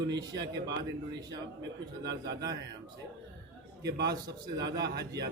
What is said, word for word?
Indonesia के बाद, Indonesia में कुछ हज़ार ज़्यादा हैं हमसे, के बाद सबसे ज़्यादा हज यात्रा